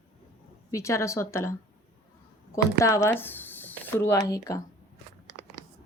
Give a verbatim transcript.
विचारा स्वतःला, कोणता आवाज सुरू आहे का?